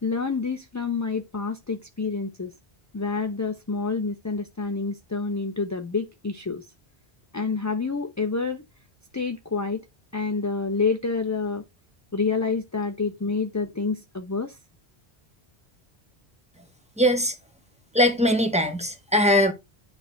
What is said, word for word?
Learn this from my past experiences, where the small misunderstandings turn into the big issues. And have you ever stayed quiet and uh, later uh, realized that it made the things worse? Yes, like many times. I have